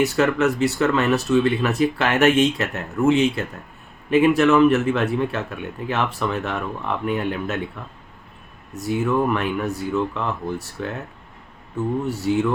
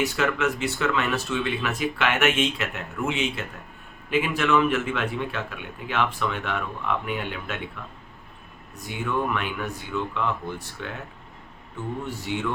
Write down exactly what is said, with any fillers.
ए square plus B square minus two ए भी लिखना चाहिए, कायदा यही कहता है, रूल यही कहता है। लेकिन चलो हम जल्दीबाजी में क्या कर लेते हैं कि आप समझदार हो, आपने यहाँ लेमडा लिखा ज़ीरो माइनस ज़ीरो का होल स्क्वायर टू ज़ीरो